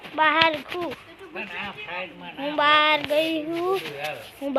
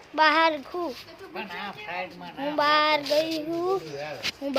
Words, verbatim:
બહાર છું હું બહાર ગઈ હું